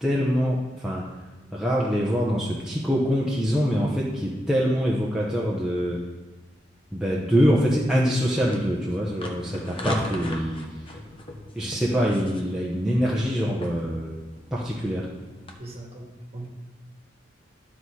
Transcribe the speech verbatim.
tellement, enfin, rare de les voir dans ce petit cocon qu'ils ont, mais en fait qui est tellement évocateur de bah, d'eux. En fait, c'est indissociable d'eux, tu vois, genre, cet appart. Et, et je sais pas, il, il a une énergie genre euh, particulière.